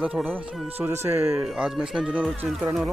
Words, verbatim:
थोड़ा तो इस वजह से आज मैं इसका इंजन ऑयल चेंज कराने वाला हूँ।